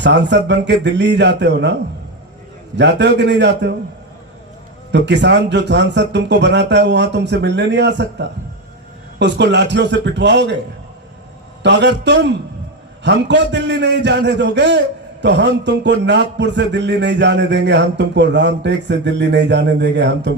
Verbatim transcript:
सांसद बन के दिल्ली जाते हो ना, जाते हो कि नहीं जाते हो? तो किसान जो सांसद तुमको बनाता है वहां तुमसे मिलने नहीं आ सकता, उसको लाठियों से पिटवाओगे। तो अगर तुम हमको दिल्ली नहीं जाने दोगे तो हम तुमको नागपुर से दिल्ली नहीं जाने देंगे, हम तुमको रामटेक से दिल्ली नहीं जाने देंगे, हम तुम